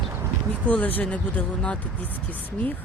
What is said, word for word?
Ніколи вже не буде лунати дітський сміх.